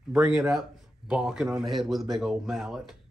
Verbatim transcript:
bring it up, bonk it on the head with a big old mallet.